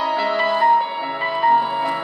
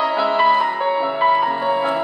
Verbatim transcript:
(no speech)